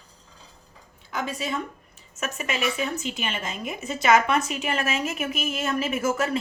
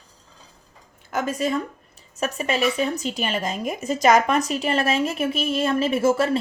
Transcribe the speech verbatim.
अब इसे हम सबसे पहले इसे हम सीटियां लगाएंगे। इसे चार पांच सीटियां लगाएंगे क्योंकि ये हमने भिगोकर